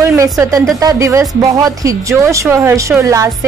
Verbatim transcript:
में स्वतंत्रता दिवस बहुत ही जोश व हर्षोल्लास से